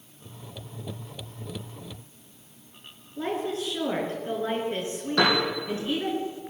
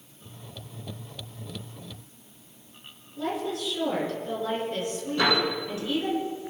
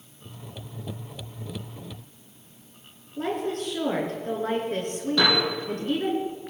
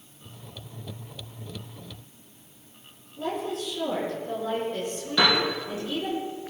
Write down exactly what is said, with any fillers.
Life is short, though life is sweet, and even